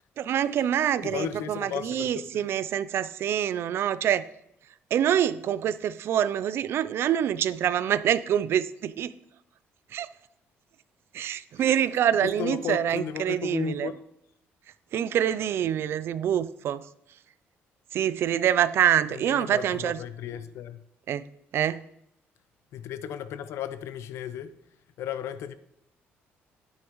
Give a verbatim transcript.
Pro- ma anche Sì, magre, quando si proprio inizia a abbassare questo sì. magrissime, senza seno, no? Cioè, e noi con queste forme così, non, a noi non c'entrava mai neanche un vestito. Mi ricordo Questo lo all'inizio era prendevate incredibile, comunque. incredibile, sì, buffo. Sì, si rideva tanto. Sì, Io io infatti a un ricordo quando certo... di Trieste, Eh, eh? di Trieste quando appena sono arrivati i primi cinesi, era veramente di